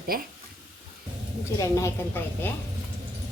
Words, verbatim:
ಒಂಚೂರು ಎಣ್ಣೆ ಹಾಕಂತ ಐತೆ.